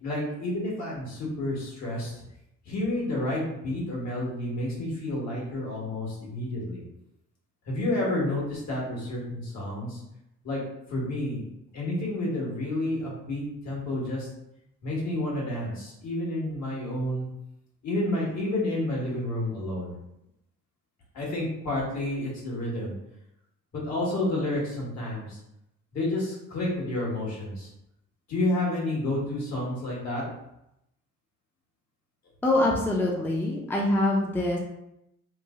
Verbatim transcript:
Like, even if I'm super stressed, hearing the right beat or melody makes me feel lighter almost immediately. Have you ever noticed that with certain songs? Like, for me, anything with a really upbeat tempo just makes me want to dance, even in my own, even my even in my living room alone. I think partly it's the rhythm, but also the lyrics sometimes. They just click with your emotions. Do you have any go-to songs like that? Oh, absolutely. I have this